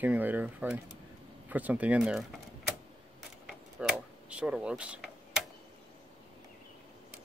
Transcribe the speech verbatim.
accumulator. If I put something in there, well, sort of works.